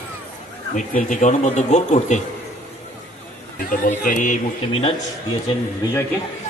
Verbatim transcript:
Midfield থেকে অনবদ্য গোল করতে বল ক্যারি এই মুহূর্তে মিনাজ দিয়েছেন বিজয়কে।